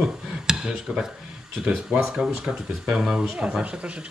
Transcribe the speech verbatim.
Ciężko tak, czy to jest płaska łyżka, czy to jest pełna łyżka, ja tak? Zawsze troszeczkę